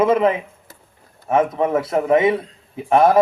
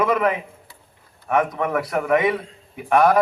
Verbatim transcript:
बरोबर नाही. आज तुम्हाला लक्षात राहील की आज